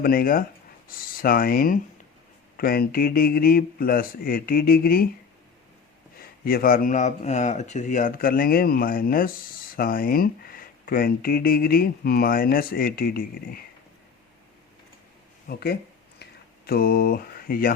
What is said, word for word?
बनेगा sign twenty degree plus eighty degree, ये formula आप अच्छे से याद कर लेंगे, minus sign twenty degree minus eighty degree. Okay, तो यहाँ